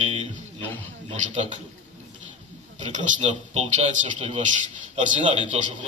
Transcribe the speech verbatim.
И, ну, может так прекрасно получается, что и ваш арсенал тоже